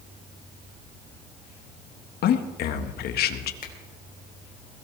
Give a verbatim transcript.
I am patient.